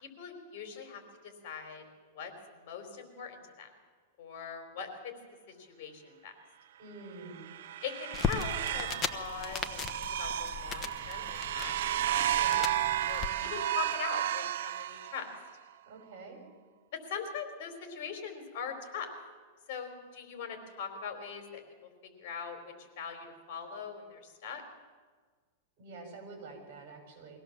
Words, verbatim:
People usually have to decide what's most important to them or what fits the situation best. It can help to pause and think about the long term impact of a choice or even talk it out with someone you trust. But sometimes those situations are tough. So, do you want to talk about ways that people figure out which value to follow when they're stuck?